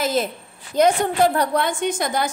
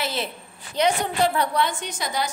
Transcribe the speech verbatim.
ये यह सुनकर भगवान श्री सदाशिव